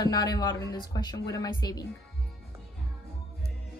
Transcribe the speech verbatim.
I'm not involved in this question. What am I saving?